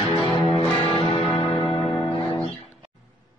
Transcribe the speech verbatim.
(no speech)